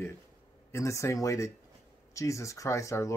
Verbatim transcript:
In the same way that Jesus Christ, our Lord,